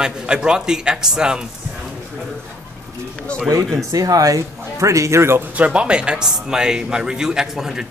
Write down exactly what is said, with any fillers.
I, I brought the X. Um, wave and say hi. Pretty. Here we go. So I bought my X, my my Review X one hundred